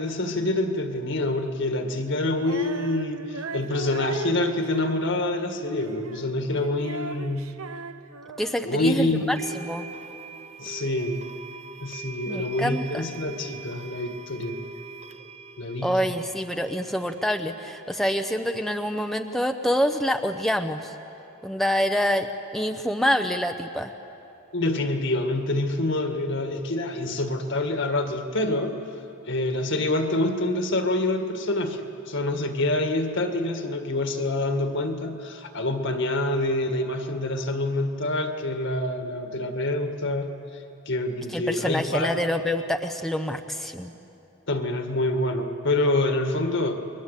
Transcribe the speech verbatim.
Esa serie era entretenida porque la chica era muy... El personaje era el que te enamoraba de la serie. El personaje era muy... Que esa actriz muy... es lo máximo. Sí, sí. Me encanta. Es la chica, la Victoria. Oye, sí, pero insoportable. O sea, yo siento que en algún momento todos la odiamos. Onda, era infumable la tipa. Definitivamente era infumable. Era, es que era insoportable a ratos. Pero eh, la serie igual te muestra un desarrollo del personaje. O sea, no se queda ahí estática, sino que igual se va dando cuenta, acompañada de la imagen de la salud mental, que la, la terapeuta. Que, que el personaje de la terapeuta es lo máximo. También es muy bueno, pero en el fondo